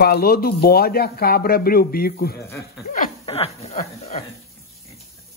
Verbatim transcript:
Falou do bode, a cabra abriu o bico.